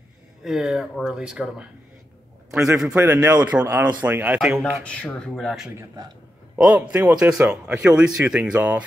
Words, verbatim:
Yeah, or at least go to my... As if we played a Nellatron, honestly, I think... I'm not sure who would actually get that. Well, think about this, though. I kill these two things off.